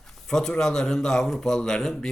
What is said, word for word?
faturalarında Avrupalıların bir